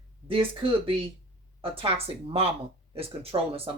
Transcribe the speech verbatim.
This could be a toxic mama that's controlling somebody.